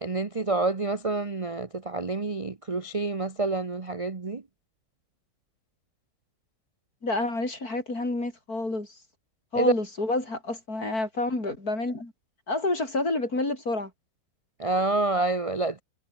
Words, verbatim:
ان انتي تقعدي مثلا تتعلمي كروشيه مثلا والحاجات دي؟ لا انا ماليش في الحاجات الهاند ميد خالص ايه ده؟ خالص، وبزهق اصلا يعني فاهم، ب- بمل. أنا اصلا من الشخصيات اللي بتمل بسرعه. اه ايوه، لا